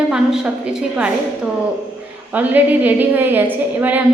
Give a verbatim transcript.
মানুষ সব কিছুই পারে। তো অলরেডি রেডি হয়ে গেছে, এবারে আমি